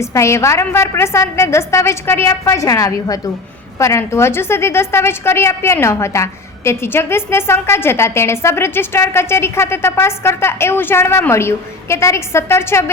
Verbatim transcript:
ભાઈએ વારંવાર પ્રશાંતને દસ્તાવેજ કરી આપવા જણાવ્યું હતું, પરંતુ હજુ સુધી દસ્તાવેજ કરી આપ્યા ન હતા. તેથી જગદીશને શંકા જતા તેણે સબ રજિસ્ટ્રાર કચેરી ખાતે તપાસ કરતા એવું જાણવા મળ્યું કે તારીખ સત્તર છ